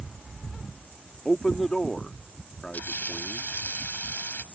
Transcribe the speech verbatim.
"Open the door," cried the Queen.